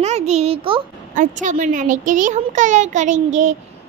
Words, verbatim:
ना दीदी को अच्छा बनाने के लिए हम कलर करेंगे।